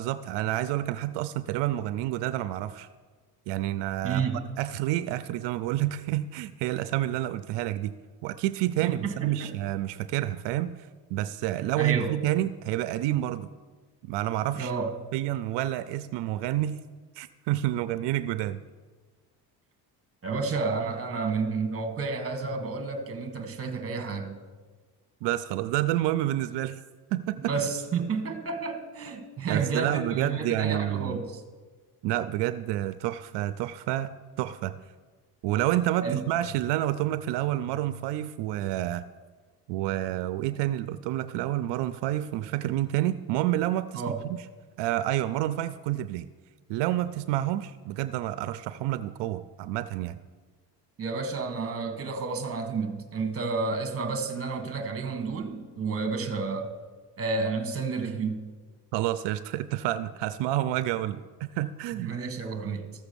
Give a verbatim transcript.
بالظبط، انا عايز اقول لك انا حتى اصلا تقريبا مغنيين جداد انا ما اعرفش. يعني انا امم. اخري اخري زي ما بقول لك هي الاسامي اللي انا قلتها لك دي، واكيد في تاني بس انا مش مش فاكرها، فاهم؟ بس لو هيبقى في ايوه. تاني هيبقى قديم برضو، ما انا ما اعرفش اه. حرفيا ولا اسم مغني من المغنيين الجداد. يا باشا، انا انا من موقعي هذا بقول لك ان انت مش فايتك اي حاجه. بس خلاص، ده ده المهم بالنسبه لي. بس. بس لا بجد مش بجد فايتك اي حاجه يعني، خالص. لا بجد تحفه تحفه تحفه. ولو انت ما بتسمعش اللي انا قلتهم لك في الاول، مارون فايف و... و... وايه تاني اللي قلتهم لك في الاول، مارون فايف ومش فاكر مين تاني، المهم لو ما اه. بتسمعهمش. آه ايوه، مارون فايف وكولد بلاي. لو ما بتسمعهمش بجد انا ارشحهم لك بقوه عامه يعني. يا باشا انا كده خلاص، انا اعتمد انت. اسمع بس اللي انا قلت لك عليهم دول ويا باشا. آه انا مستني الريفيو. خلاص قشطه اتفقنا، هسمعهم واجي اقول لك. ماشي يا ابو حميد.